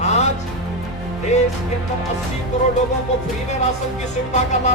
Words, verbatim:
आज देश के अंदर अस्सी करोड़ लोगों को फ्री में राशन की सुविधा का लाभ